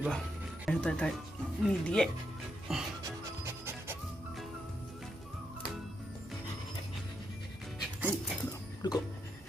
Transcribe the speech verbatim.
吧，再再再一碟。嗯，这个。